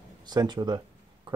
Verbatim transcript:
center of the